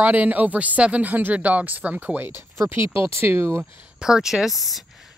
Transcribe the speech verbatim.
brought in over seven hundred dogs from Kuwait for people to purchase